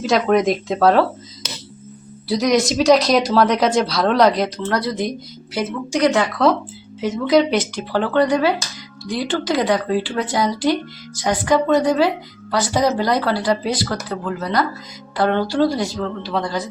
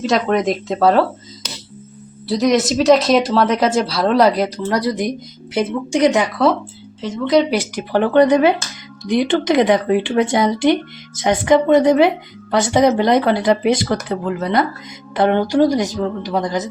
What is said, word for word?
রেসিপিটা করে দেখতে পারো। যদি রেসিপিটা খেয়ে তোমাদের কাছে ভালো লাগে, তোমরা যদি ফেসবুক থেকে দেখো ফেসবুকের পেজটি ফলো করে দেবে, যদি ইউটিউব থেকে দেখো ইউটিউবের চ্যানেলটি সাবস্ক্রাইব করে দেবে, পাশে থাকা বেল আইকনটা প্রেস করতে ভুলবে না, তাহলে নতুন নতুন রেসিপি তোমাদের কাছে